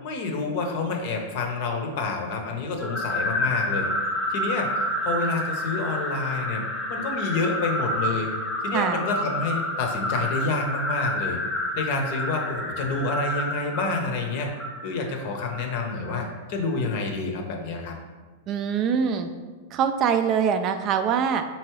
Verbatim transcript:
ไม่รู้ว่าเขามาแอบฟังเราหรือเปล่าครับอันนี้ก็สงสัยมากๆเลยทีเนี้ยพอเวลาจะซื้อออนไลน์เนี่ยมันก็มีเยอะไปหมดเลยทีเนี้ยมันก็ค่ะทำให้ตัดสินใจได้ยากมากๆเลยในการซื้อว่าโอ้โฮจะดูอะไรยังไงบ้างอะไรอย่างเงี้ยคืออยากจะขอคำแนะนำหน่อยว่าจะดูยังไงดีครับแบบเนี้ยครับอืมเข้าใจเลยอะนะคะว่า